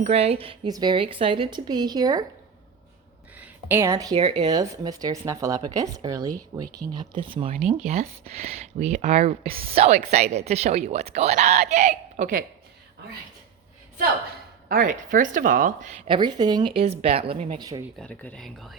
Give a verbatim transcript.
Gray. He's very excited to be here. And here is Mister Snuffleupagus, early waking up this morning. Yes, we are so excited to show you what's going on. Yay! Okay, all right. So, all right, first of all, everything is bent. Let me make sure you got a good angle here.